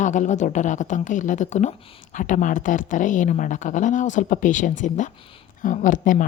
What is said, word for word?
ಆಗಲ್ವ, ದೊಡ್ಡವರಾಗೋ ತನಕ ಎಲ್ಲದಕ್ಕೂ ಹಠ ಮಾಡ್ತಾ ಇರ್ತಾರೆ, ಏನು ಮಾಡೋಕ್ಕಾಗಲ್ಲ. ನಾವು ಸ್ವಲ್ಪ ಪೇಷನ್ಸಿಂದ ವರ್ತನೆ